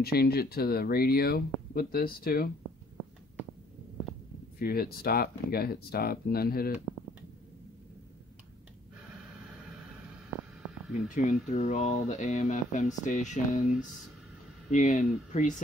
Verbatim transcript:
Change it to the radio with this too. If you hit stop, you gotta hit stop and then hit it. You can tune through all the A M F M stations. You can preset